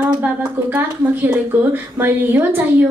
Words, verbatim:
बाबाको काखमा खेलेको, मैले यो चाहियो